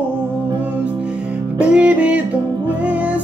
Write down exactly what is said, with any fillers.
Baby, don't